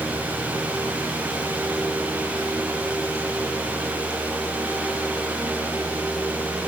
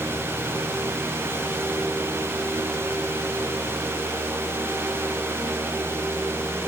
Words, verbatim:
(no speech)